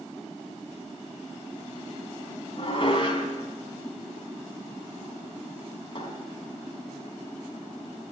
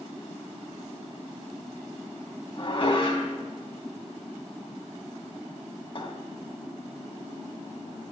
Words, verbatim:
(no speech)